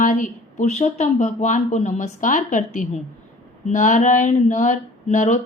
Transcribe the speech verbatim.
हमारी पुरुषोत्तम भगवान को नमस्कार करती हूँ। नारायण नर नरोत्तम